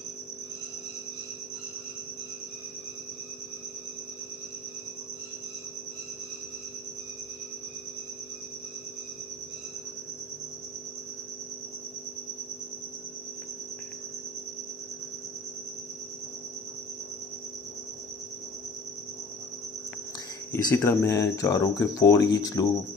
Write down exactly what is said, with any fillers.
इसी तरह मैं चाह रहा हूँ कि फोर ईच लूप